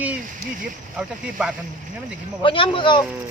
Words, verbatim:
ยี่สิบเอาจากที่บาททันนี่มันจะกินบ่บ่ย้ำมือเอา